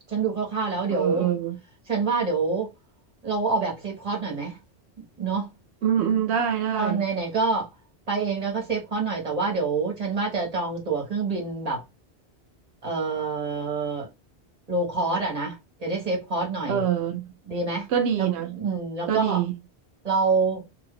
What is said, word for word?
ฉันดูคร่าวๆแล้วเดี๋ยวฉันว่าเดี๋ยวเราเอาแบบเซฟคอสหน่อยไหมเนาะอืมอืมได้ได้ไหนๆก็ไปเองแล้วก็เซฟคอสหน่อยแต่ว่าเดี๋ยวฉันว่าจะจองตั๋วเครื่องบินแบบเอ่อโลคอสอ่ะนะจะได้เซฟคอสหน่อยเออดีไหมก็ดีนะอืมแล้วก็เรา